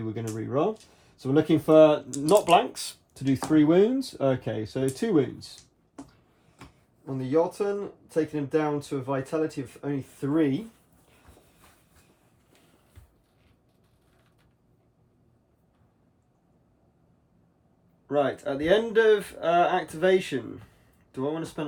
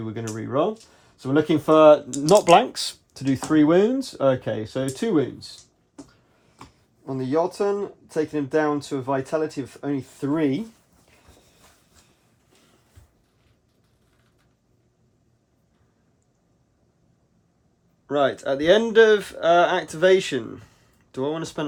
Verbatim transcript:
We're going to re-roll. So we're looking for not blanks to do three wounds. Okay, so two wounds. On the Jotun, taking him down to a vitality of only three. Right, at the end of uh, activation, do I want to spend